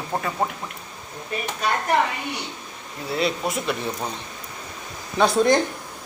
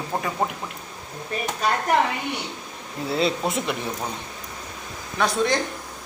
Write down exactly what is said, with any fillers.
போட்டேன் போட்டேன் போட்டேன் இது கொசு கட்டிக்கிற போகணும் என்ன சூரிய